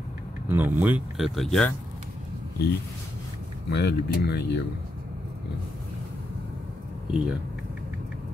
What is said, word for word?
Но мы — это я и моя любимая Ева. И я.